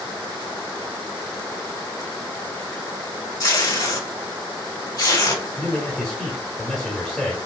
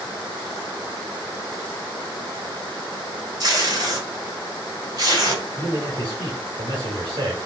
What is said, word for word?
You may not speak, the messenger said,